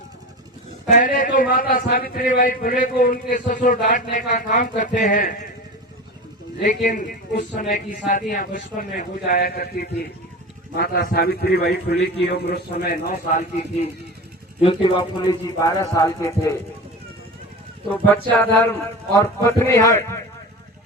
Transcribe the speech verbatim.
पहले तो माता सावित्रीबाई फुले को उनके ससुर डांटने का काम करते हैं, लेकिन उस समय की शादियां बचपन में हो जाया करती थी। माता सावित्रीबाई फुले की उम्र उस समय नौ साल की थी, ज्योतिबा फुले जी बारह साल के थे। तो बच्चा धर्म और पत्नी हट